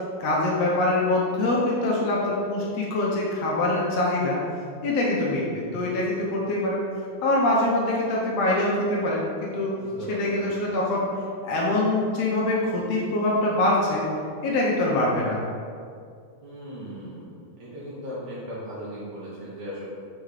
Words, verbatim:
কাজের ব্যাপারের মধ্যেও কিন্তু আসলে আপনার পুষ্টিকর যে খাবারের চাহিদা, এটা কিন্তু মিটবে। তো এটা কিন্তু করতেই পারেন। আবার মাঝে মধ্যে কিন্তু আপনি বাইরেও খেতে পারেন। কিন্তু সেটা কিন্তু আসলে তখন এমন যেভাবে ক্ষতির প্রভাবটা বাড়ছে, এটা কিন্তু আর বাড়বে না। হুম, এটা কিন্তু আপনি একটা ভালো দিক বলেছেন যে আসলে